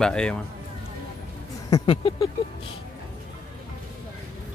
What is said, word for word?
Mbak E, Mas.